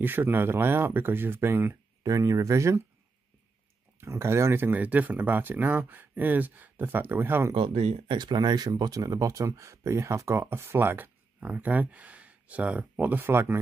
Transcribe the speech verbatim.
you should know the layout because you've been doing your revision. Okay, the only thing that is different about it now is the fact that we haven't got the explanation button at the bottom, but you have got a flag. Okay, so what the flag means